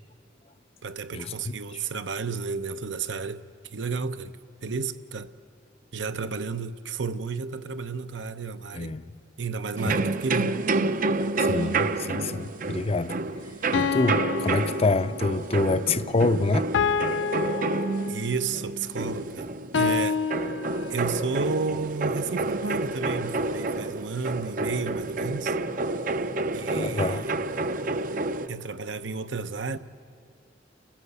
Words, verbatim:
Pra de repente conseguir outros Justamente. trabalhos, né, dentro dessa área. Que legal, cara. Feliz que tá já trabalhando, te formou e já tá trabalhando na tua área, é uma área, e ainda mais uma área que tu queria. Sim, sim, sim. Obrigado. E tu, como é que tá? Tu, tu é psicólogo, né? Isso, sou psicólogo, cara. É, eu sou recém-formado também, eu me formei faz um ano e meio, mais ou menos. Aham. E eu trabalhava em outras áreas,